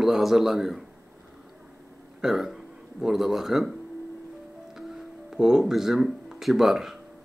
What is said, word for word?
Burada hazırlanıyor. Evet, burada bakın. Bu bizim kibar